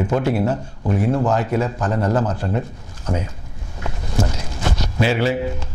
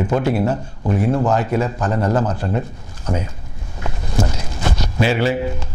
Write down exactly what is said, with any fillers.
போட்டிங்கன்னா உங்களுக்கு இன்னும் வாழ்க்கையில் பல நல்ல மாற்றங்கள் அமையும். நன்றி நேயர்களே.